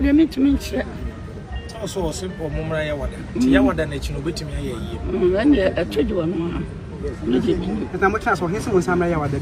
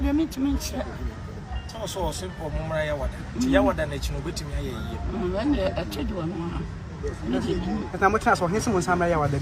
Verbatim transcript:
Le me tumi nche. So so so omumra ya wada. Ti ya wada na chi no betimi aye yi. Mm, na e twedi wo no. Na mo tena so hesi won sam na ya wada.